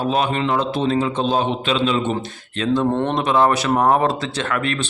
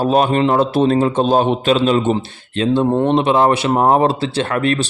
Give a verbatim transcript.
അള്ളാഹുവിൽ നടത്തൂ, നിങ്ങൾക്ക് അള്ളാഹു ഉത്തരം നൽകും എന്ന് മൂന്ന് പ്രാവശ്യം ആവർത്തിച്ച് ഹബീബ്